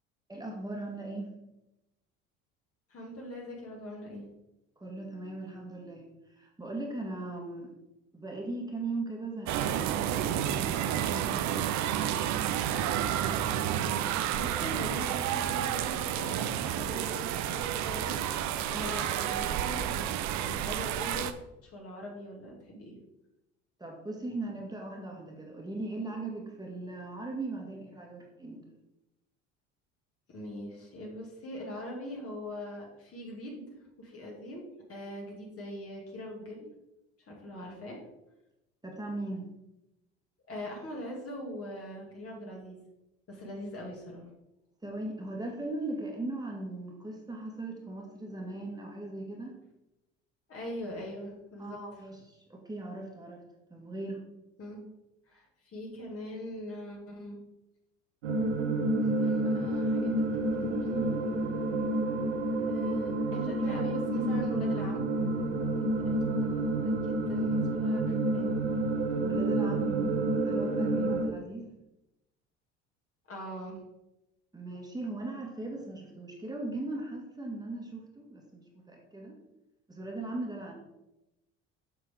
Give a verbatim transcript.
ايه الاخبار؟ عامله ايه؟ الحمد لله. ازيك يا رضوى؟ عامله ايه؟ كله تمام الحمد لله. بقولك انا بقالي كام يوم كده زهقانه بصي هو في حاجه كده بتشدني بشكل غريب. آه، عايزه انجلش ولا عربي ولا تحبي ايه؟ طب بصي احنا هنبدا واحده واحده كده، قوليلي ايه اللي عجبك في العربي بعدين ايه اللي عجبك في الانجليش. ماشي، بصي العربي هو في جديد وفي قديم. آه جديد زي كيرة والجن، مش عارفه لو عارفاه. ده بتاع مين؟ آه احمد عز وكريم عبد العزيز، بس لذيذ قوي الصراحه. ثواني، هو ده الفيلم اللي كأنه عن قصه حصلت في مصر زمان او حاجه زي كده؟ ايوه ايوه اه بالظبط. مش اوكي، عرفته عرفته. طب غيره؟ مم. في كمان آم، ممكن بقى حاجات قديمة. آه، هي مش قديمة قوي، بس مثلا ولاد العم أكيد أكيد الناس كلها عارفاه. ولاد العم اللي هو بتاع كريم عبد العزيز؟ اه. ماشي، هو انا عارفاه بس ما شفتوش. كيرة والجن انا حاسه ان انا شفته بس مش متاكده. بس ولاد العم ده لا.